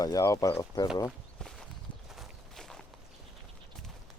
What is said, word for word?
Fallado para los perros.